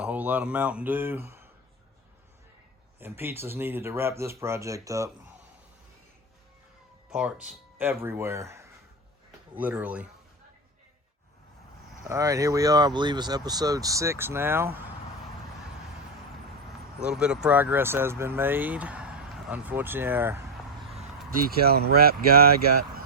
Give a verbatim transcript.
A whole lot of Mountain Dew and pizzas needed to wrap this project up. Parts everywhere, literally. All right, here we are. I believe it's episode six now. A little bit of progress has been made. Unfortunately, our decal and wrap guy got